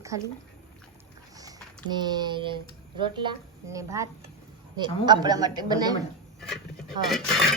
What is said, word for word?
ખાલી ને રોટલા ને ભાત ને આપણા માટે બનાવ્યું. હા